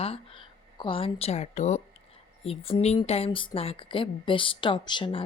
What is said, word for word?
Corn chat evening time ಸ್ನ್ಯಾಕ್ಗೆ best option.